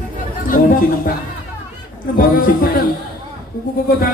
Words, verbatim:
Om Sinapa, Om Sinai.